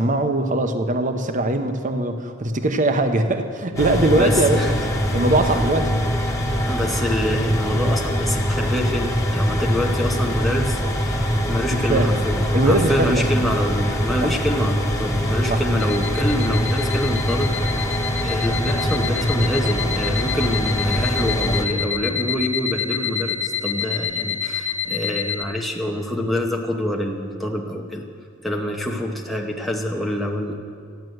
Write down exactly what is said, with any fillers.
سمعه وخلاص وكان الله بالسر عليهم وتفهم وما تفتكرش اي حاجه. لا دلوقتي بس يا باشا الموضوع اصعب دلوقتي. بس ال- الموضوع اصلا بس التربيه فين؟ يعني انت دلوقتي اصلا مدرس ملوش كلمه حرفيا المدرس حرفيا ملوش كلمه على ملوش كلمه على الطالب، ملوش صح كلمه لو كلم لو مدرس كلم الطالب. اللي بيحصل بيحصل مهازل، آه، ممكن اهله او ولي- اولياء اموره يجوا يبهدلوا المدرس. طب ده يعني آه، معلش هو المفروض المدرس ده قدوه للطالب او كده، انت لما تشوفه بتتها- بيتهزق ولا ولا